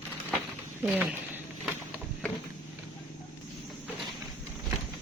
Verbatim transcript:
Ayan.